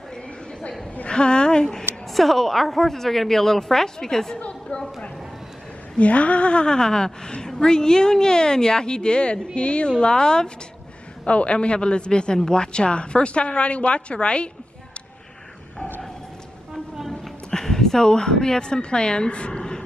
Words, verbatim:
Hi. So our horses are going to be a little fresh because... His old girlfriend. Yeah. Reunion. Yeah, he did. He loved... Oh, and we have Elizabeth and Watcha. First time riding Watcha, right? Yeah. Fun, fun. So we have some plans.